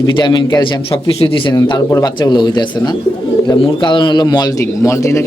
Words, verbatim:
Vitamin calcium সব কিছুই দিচ্ছেন, তারপর বাচ্চাগুলো হইতেছে না। এটা মূল কারণ হলো মল্টিং। মল্টিং